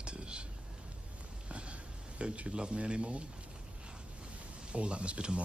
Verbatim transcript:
Don't you love me anymore? All that must be tomorrow.